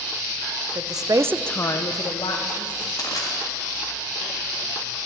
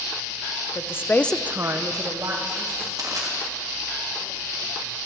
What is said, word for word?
That the space of time which it elapses